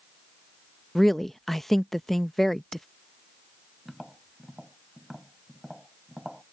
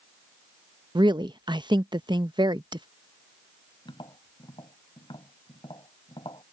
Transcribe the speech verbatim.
Really, I think the thing very dif